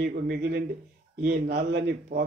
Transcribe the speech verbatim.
మీకు మిగిలింది ఈ నల్లని పొగ